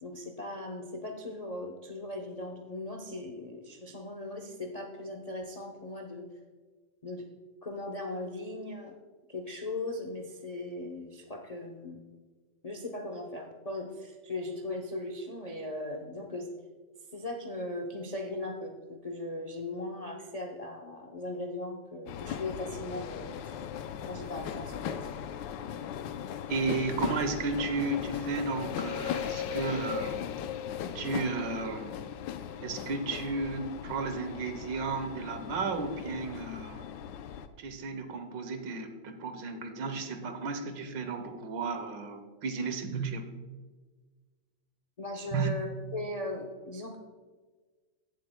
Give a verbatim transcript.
Donc c'est pas, mmh, c'est pas toujours, heu, toujours évident. Donc je me demande si je suis en train de me demander si c'est pas plus intéressant pour moi de de commander en ligne quelque chose, mais c'est je crois que, mmh, je sais pas comment faire. Bon, je vais j'ai trouvé une solution, mais heu, disons que c c'est ça qui me qui me chagrine un peu, que je j'ai moins accès à à aux ingrédients que que je trouvais facilement, heu, quand j'étais en France, en fait. Et comment est-ce que tu tu fais donc, heu, est-ce que, heu, tu, heu, est-ce que tu prends les ingrédients de là-bas ou bien, heu, tu essaies de composer tes tes propres ingrédients? Je sais pas, comment est-ce que tu fais donc pour pouvoir, heu, cuisiner ce que tu aimes? Bah, je fais, heu, disons